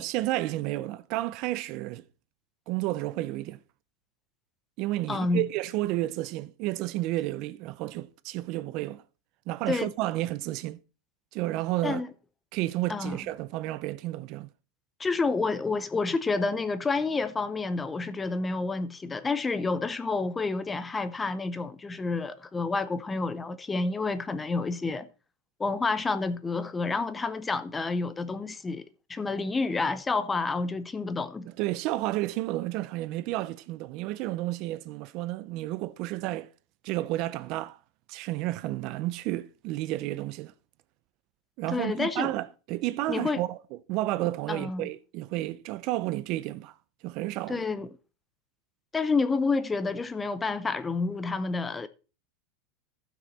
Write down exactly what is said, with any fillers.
现在已经没有了。刚开始工作的时候会有一点，因为你越嗯，越说就越自信，越自信就越流利，然后就几乎就不会有了。哪怕你说对，错了，你也很自信，就然后呢，但可以通过解释嗯。啊等方面让别人听懂这样的。就是我我我是觉得那个专业方面的，我是觉得没有问题的。但是有的时候我会有点害怕那种，就是和外国朋友聊天，因为可能有一些文化上的隔阂，然后他们讲的有的东西，什么俚语啊、笑话啊，我就听不懂。对，笑话这个听不懂正常，也没必要去听懂，因为这种东西怎么说呢？你如果不是在这个国家长大，其实你是很难去理解这些东西的。然后呢，对，一但是般来，对，一般你会来说，外外国的朋友也嗯，会也会照照顾你这一点吧，就很少。对，但是你会不会觉得就是没有办法融入他们的